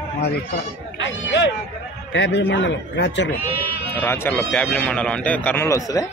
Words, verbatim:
మాది ప్యాబ్లి మండలం రాచర్ల రాచర్ల ప్యాబ్లి మండలం అంటే కర్నూలు వస్తుంది.